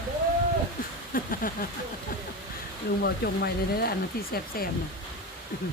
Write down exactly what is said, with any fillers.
ลุงบอกจงไว้เลยเด้ออันที่แซ่บๆน่ะ